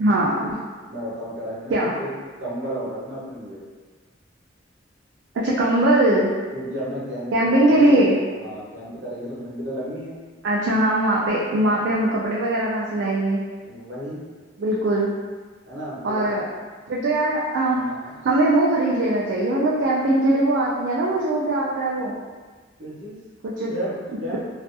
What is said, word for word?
हाँ। मैं बताऊं क्या है? क्या? एक कंबल होगा ना अपने लिए। अच्छा, कंबल। क्योंकि आपने कैंपिंग कैंपिंग के करेगी लिए। तो। हाँ, कैंप करेगी तो ठंडी तो लगनी है। अच्छा हाँ, वहाँ पे वहाँ पे हम कपड़े वगैरह कहाँ से लाएंगे? वही। बिल्कुल। है ना तो। और फिर तो यार अ, हाँ। हमें वो खरीद लेना चाहिए, मतलब कैंपिंग के लिए वो आती है ना, वो शो पे आता है वो। क्या चीज? कुछ क्या? क्या?